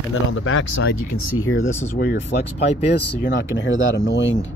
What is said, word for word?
And then on the back side, you can see here, this is where your flex pipe is, so you're not going to hear that annoying